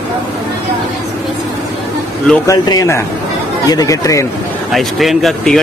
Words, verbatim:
Local train है, ये देखिए ट्रेन। इस ट्रेन का टिकट